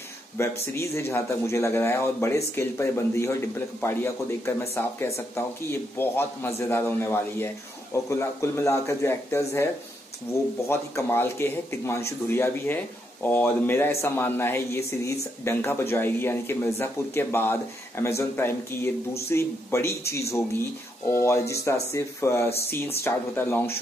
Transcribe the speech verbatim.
Web series है जहां तक मुझे लग रहा है, और बड़े स्केल पर बन रही है। और डिम्पल कपाड़िया को देखकर मैं साफ कह सकता हूं कि ये बहुत मजेदार होने वाली है। और कुल मिलाकर जो एक्टर्स है वो बहुत ही कमाल के हैं। तिग्मांशु धुलिया भी है, और मेरा ऐसा मानना है ये सीरीज डंका बजाएगी, यानी कि मिर्जापुर के बाद अमेजॉन प्राइम की ये दूसरी बड़ी चीज होगी। और जिस तरह सिर्फ सीन स्टार्ट होता है लॉन्ग